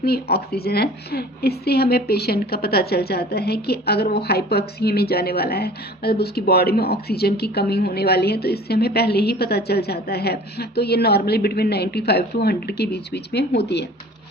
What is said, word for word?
कितनी ऑक्सीजन है। इससे हमें पेशेंट का पता चल जाता है कि अगर वो हाइपोक्सिया में जाने वाला है, मतलब उसकी बॉडी में ऑक्सीजन की कमी होने वाली है, तो इससे हमें पहले ही पता चल जाता है। तो ये normally between ninety five two hundred के बीच बीच में होती है।